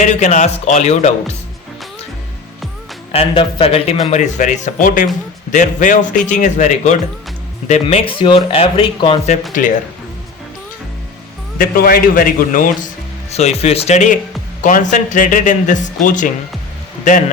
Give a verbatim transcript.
Here you can ask all your doubts. And the faculty member is very supportive. Their way of teaching is very good. They makes your every concept clear. They provide you very good notes. So if you study concentrated in this coaching, then